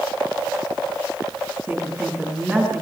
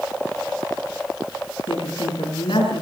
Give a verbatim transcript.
Pero sin problemas